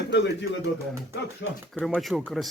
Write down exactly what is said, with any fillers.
Прилетіли додому. Так що... Кримачок красивий.